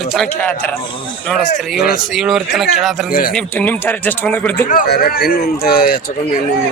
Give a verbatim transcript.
ತನಕ ಕೇಳತ್ತಾರ ನೋಡಿಸ್ತೀರಿ ಏಳು ಏಳುವರೆ ತನಕ ಕೇಳತ್ತಾರ. ನಿಮ್ಮ ನಿಮ್ಮ ಟಾರ್ಗೆಟ್ ಎಷ್ಟು ಬಂದ್ರೆ ಬಿಡ್ತೀವಿ? ಇನ್ನೊಂದು ಹೆಚ್ಚು ಕಮ್ಮಿ